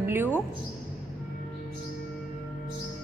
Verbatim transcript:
blue